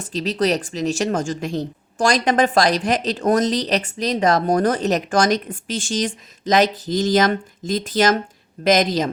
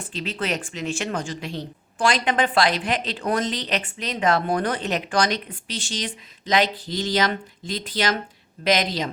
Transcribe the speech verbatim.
इसकी भी कोई एक्सप्लेनेशन मौजूद नहीं। पॉइंट नंबर फाइव है, it only explain the mono electronic species like helium, lithium, barium.